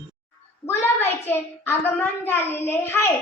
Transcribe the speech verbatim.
गुलाबाईचे आगमन झालेले आहे.